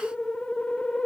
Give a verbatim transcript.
(no speech)